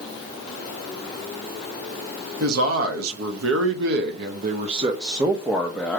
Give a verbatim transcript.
His eyes were very big, and they were set so far back